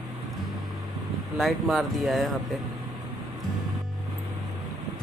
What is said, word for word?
Light मार दिया है यहाँ पे।